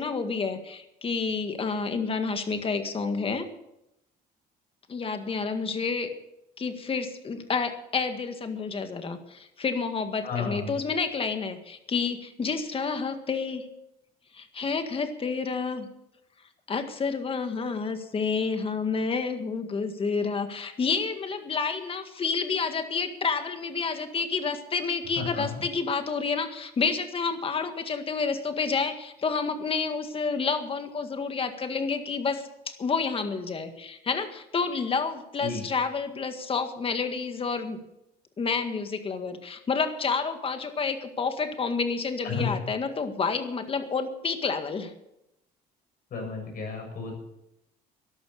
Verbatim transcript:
ना वो भी है कि अ, इमरान हाशमी का एक सॉन्ग है, याद नहीं आ रहा मुझे कि फिर स अ, ए दिल संभल जा ज़रा, फिर मोहब्बत करनी। तो हाँ, उसमें ना एक लाइन है कि जिस राह पे है घर तेरा, अक्सर वहाँ से हाँ मैं हूँ गुज़रा। ये मतलब लाइन ना फ़ील भी आ जाती है, ट्रैवल में भी आ जाती है कि रास्ते में कि हाँ, अगर हाँ। रास्ते की बात हो रही है ना, बेशक से हम पहाड़ों पे चलते हुए रास्तों पे जाएँ, तो हम अपने उस लव वन को ज़रूर याद कर लेंगे कि बस वो यहाँ मिल जाए, है ना? तो लव प्लस जी, ट्रैवल प्लस सॉफ्ट मेलोडीज़ और मैं म्यूज़िक लवर, मतलब चारों पाँचों का एक परफेक्ट कॉम्बिनेशन जब ये आता है ना, तो वाइब मतलब ऑन पीक लेवल। समझ गया। बहुत